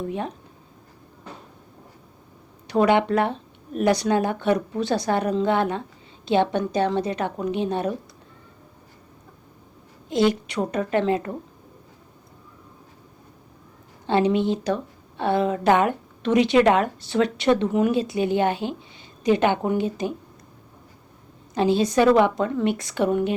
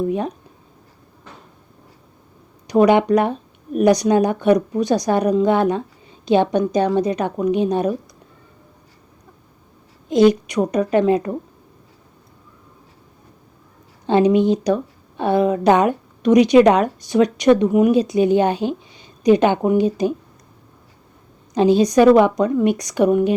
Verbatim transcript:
घेऊया. थोडा आपला लसणाला खरपूस असा रंग आला की आपण त्यामध्ये टाकून घेणार आहोत एक छोटं टमॅटो. आणि मी इथं डाळ तुरीची डाळ स्वच्छ धुवून घेतलेली आहे ते टाकून घेते आणि हे सर्व आपण मिक्स करून घे.